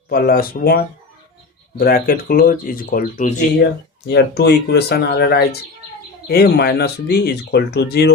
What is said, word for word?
plus one bracket close is equal to zero. Here two equation are arise. A minus B is equal to zero.